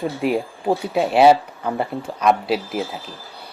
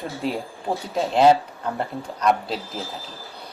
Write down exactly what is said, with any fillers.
দিয়ে প্রতিটা অ্যাপ আমরা কিন্তু আপডেট দিয়ে থাকি।